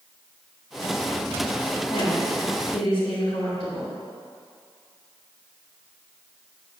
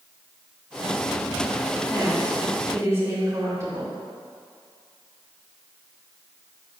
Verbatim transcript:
It is incorruptible.